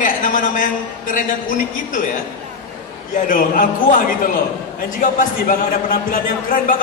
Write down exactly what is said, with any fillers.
Kayak nama-nama yang keren dan unik gitu ya. Iya dong, Aqua gitu loh. Dan juga pasti bakal ada penampilan yang keren bakal